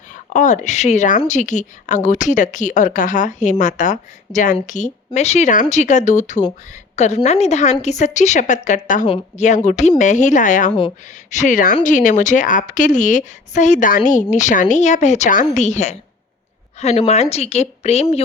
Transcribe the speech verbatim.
और श्री राम जी की अंगूठी रखी और कहा, हे माता जानकी, मैं श्री राम जी का दूत हूँ। करुणा निधान की सच्ची शपथ करता हूँ, ये अंगूठी मैं ही लाया हूँ। श्री राम जी ने मुझे आपके लिए सही दानी, निशानी या पहचान दी है। हनुमान जी के प्रेम